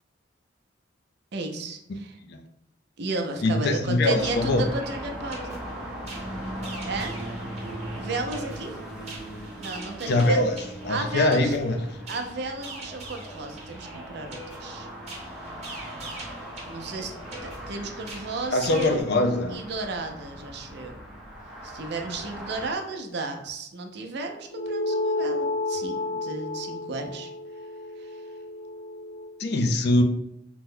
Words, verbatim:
É isso. Yeah. E ele E ficava tens contente e velas é ao tudo da lado? patrulha pata. Hã? Velas aqui? Não, não Que há tenho velas. velas. Há Ah, que há aí velas. velas. Há velas, mas são cor-de-rosa. Temos que comprar outras. Não sei se temos cor-de-rosa Há só cor-de-rosa. e douradas, acho eu. Se tivermos cinco douradas, dá. Se não tivermos, compramos uma vela de cinco anos. Sim, isso